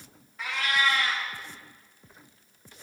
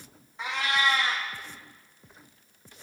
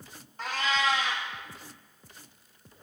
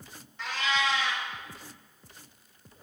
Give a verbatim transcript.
(no speech)